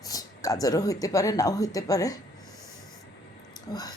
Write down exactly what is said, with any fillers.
কাজেরও হইতে পারে, নাও হইতে পারে।